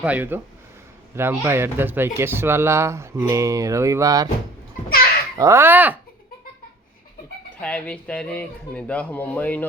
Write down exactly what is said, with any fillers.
ભાઈ તો રામભાઈ હરદાસભાઈ કેશવાલા ને રવિવાર હા અઠ્ઠાવીસ તારીખ ને દસમો મહિનો